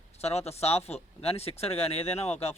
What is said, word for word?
తర్వాత సాఫ్ కానీ సిక్సర్ కానీ ఏదైనా ఒక